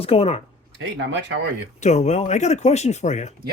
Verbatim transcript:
What's going on? Hey, not much. How are you? Doing well. I got a question for you. Yeah.